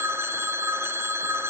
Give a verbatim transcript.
(no speech)